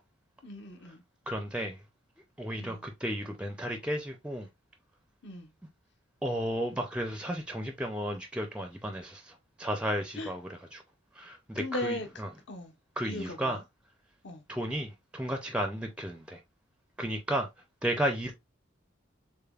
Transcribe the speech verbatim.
음, 그런데 오히려 음, 그때 이후로 멘탈이 깨지고 음. 어 막 그래서 사실 정신병원 육 개월 동안 입원했었어. 자살 시도하고 그래가지고. 근데 그, 이- 근데 그, 어, 어, 그 이유가 이유가 뭐야? 어, 돈이 돈 가치가 안 느껴진대. 그니까 내가 이